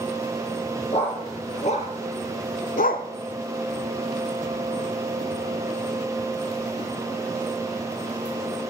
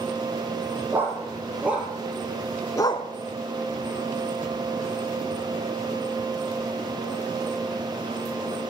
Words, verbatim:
(no speech)